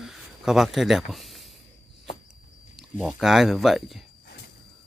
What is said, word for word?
Các bác thấy đẹp không? Bỏ cái phải vậy chứ.